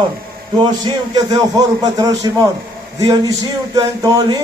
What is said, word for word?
του Οσίου και Θεοφόρου πατρός ημών, Διονυσίου του Εντολίου